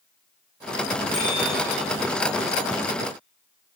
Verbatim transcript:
(no speech)